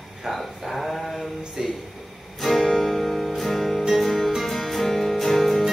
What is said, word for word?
ครับสามสี่